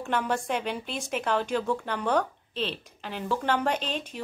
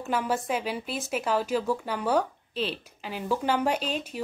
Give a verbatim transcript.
number seven, please take out your book number eight. And in book number eight, you